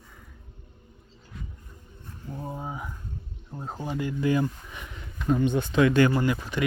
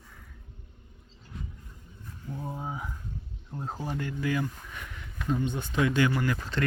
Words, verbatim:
О, виходить дим. Нам застой диму не потрібен.